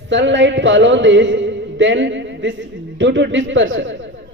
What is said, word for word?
sunlight follow this, then this due to dispersion.